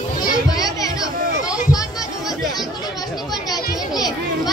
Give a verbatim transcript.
ભાઈ બહેનો બહુ ફાનમાં જોવાથી આંખોની રોશની પણ જાય છે એટલે